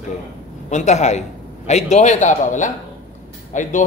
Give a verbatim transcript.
Okay. उनता high आई दो है ताप वाला आई दो